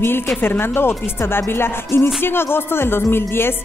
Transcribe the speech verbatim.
que Fernando Bautista Dávila inició en agosto del dos mil diez